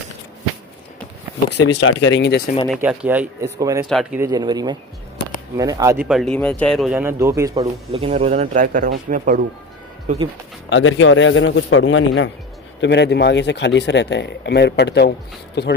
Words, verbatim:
Book से भी start करेंगे। जैसे मैंने क्या किया, इसको मैंने स्टार्ट की थी जनवरी में, मैंने आधी पढ़ ली। मैं चाहे रोज़ाना दो पेज पढूं, लेकिन मैं रोज़ाना ट्राई कर रहा हूँ कि मैं पढूं, क्योंकि अगर क्या हो रहा है, अगर मैं कुछ पढ़ूंगा नहीं ना तो मेरा दिमाग ऐसे खाली सा रहता है। मैं पढ़ता हूँ तो थोड़ा